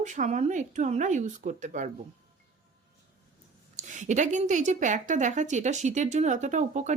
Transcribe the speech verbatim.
সামান্য একটু আমরা ইউজ করতে পারবো। এটা কিন্তু এই যে প্যাকটা দেখাচ্ছি, এটা শীতের জন্য অতটা উপকারী